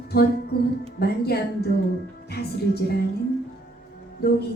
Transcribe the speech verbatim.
벚꽃 만개암도 다스릴 줄 아는 녹이